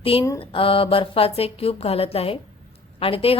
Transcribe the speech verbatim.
तीन बर्फाचे क्यूब घालत आहे आणि ते